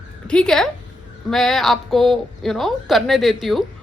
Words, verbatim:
ठीक है, मैं आपको यू नो करने देती हूँ,